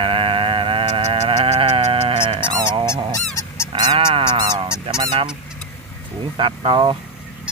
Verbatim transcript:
อ๋ออ้าวจะมานำฝูงสัตว์ต่อ